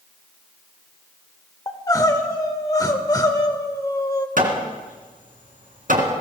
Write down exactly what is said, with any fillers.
(no speech)